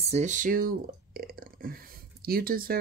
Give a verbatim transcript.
issue, you deserve